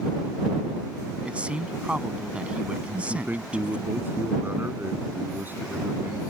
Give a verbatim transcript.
It seemed probable that he would consent. Do you think you would both feel better if you was to ever be